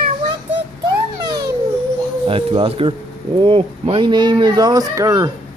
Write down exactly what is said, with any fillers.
What did you name? I had to ask her. Oh, my name is Oscar.